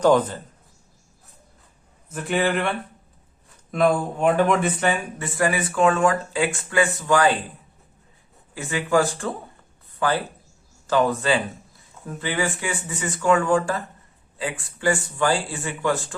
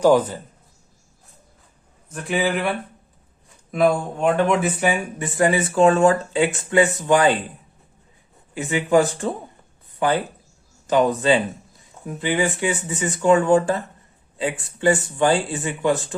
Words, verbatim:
thousand. Is it clear, everyone? Now, what about this line? This line is called what? X plus y is equals to five thousand. In previous case, this is called what? X plus y is equals to